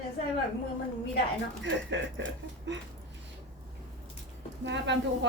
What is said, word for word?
ใส่แบบมือมันมีได้เนาะมาปันถูก